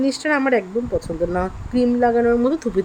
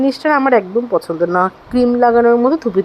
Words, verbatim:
জিনিসটা আমার একদম পছন্দ না, ক্রিম লাগানোর মতো থুপি